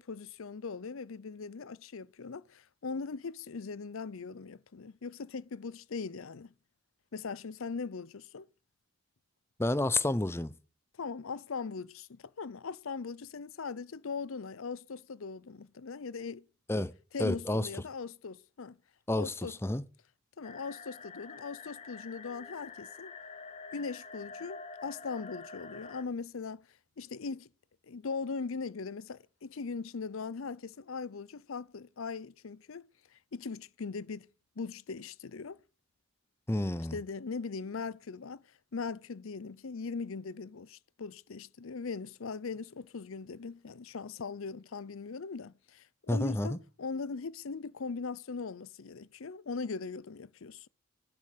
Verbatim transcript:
pozisyonda oluyor ve birbirleriyle açı yapıyorlar. Onların hepsi üzerinden bir yorum yapılıyor. Yoksa tek bir burç değil yani. Mesela şimdi sen ne burcusun? Ben Aslan burcuyum. Tamam, Aslan burcusun, tamam mı? Aslan burcu senin sadece doğduğun ay. Ağustos'ta doğdun muhtemelen ya da e- Evet, Temmuz evet sonu ya da Ağustos. Ağustos. Ha, Ağustos. Ağustos. Hı hı. Tamam, Ağustos'ta doğdun. Ağustos burcunda doğan herkesin Güneş burcu Aslan burcu oluyor. Ama mesela işte ilk doğduğun güne göre mesela iki gün içinde doğan herkesin ay burcu farklı. Ay çünkü iki buçuk günde bir burç değiştiriyor. Hmm. İşte de, ne bileyim Merkür var. Merkür diyelim ki yirmi günde bir burç, burç değiştiriyor. Venüs var. Venüs otuz günde bir. Yani şu an sallıyorum, tam bilmiyorum da. Hı O hı yüzden hı. onların hepsinin bir kombinasyonu olması gerekiyor. Ona göre yorum yapıyorsun.